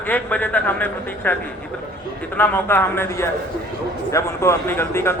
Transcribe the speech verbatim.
एक बजे तक हमने प्रतीक्षा की, इतना मौका हमने दिया। जब उनको अपनी गलती का